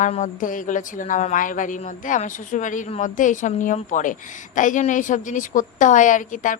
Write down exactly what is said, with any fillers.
আমার মধ্যে এইগুলো ছিল না, আমার মায়ের বাড়ির মধ্যে, আমার শ্বশুরবাড়ির মধ্যে এইসব নিয়ম পড়ে, তাই জন্য এইসব জিনিস করতে হয় আর কি। তার